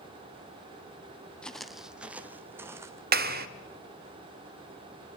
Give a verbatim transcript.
(no speech)